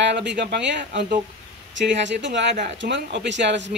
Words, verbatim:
Lebih gampangnya untuk ciri khas itu nggak ada, cuman official resmi